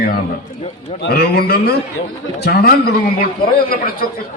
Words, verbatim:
അതുകൊണ്ടൊന്ന് ചാടാൻ തുടങ്ങുമ്പോൾ പുറകെ പിടിച്ചൊക്കെ